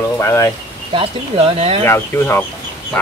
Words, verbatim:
Các bạn ơi, cá chín rồi nè, rau chuối hột.